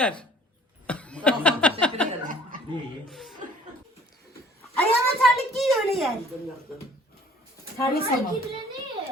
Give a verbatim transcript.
Teşekkür ederim. İyi. Ayağına terlik giy öyle gel. Terlik sana.